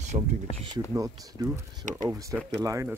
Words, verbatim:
something that you should not do. So overstep the line.